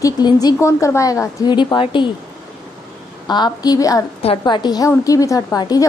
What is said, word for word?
कि क्लींजिंग कौन करवाएगा? Three D party. आपकी भी थर्ड पार्टी है, उनकी भी थर्ड पार्टी।